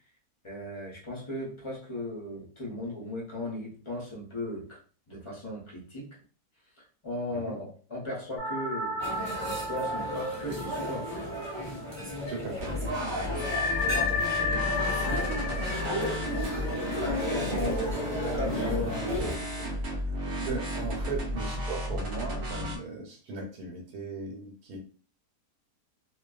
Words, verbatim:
Euh, je pense que presque tout le monde, au moins quand on y pense un peu de façon critique, Mhm. on, on perçoit que le sport, ce n'est pas que du sport. Tout à fait. Ben, en fait, le sport pour moi, euh, c'est une activité qui est